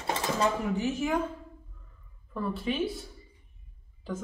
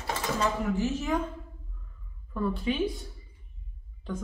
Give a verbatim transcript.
Dan maken we die hier van de trees.